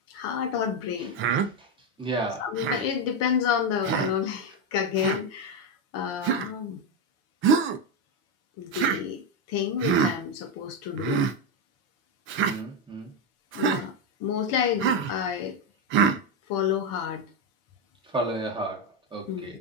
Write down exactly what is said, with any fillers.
Heart or brain? Yeah. Sometimes it depends on the, you know, like again, um, the thing which I'm supposed to do. Mm-hmm. Yeah. Mostly I, I follow heart. Follow your heart. Mm. Okay.